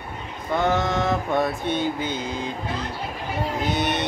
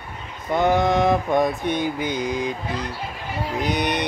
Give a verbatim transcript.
पापा की बेटी